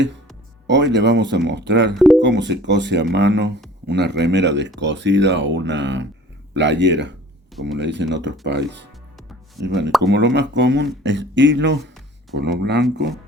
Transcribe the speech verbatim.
Hoy le vamos a mostrar cómo se cose a mano una remera descosida o una playera, como le dicen en otros países. Y bueno, como lo más común es hilo color blanco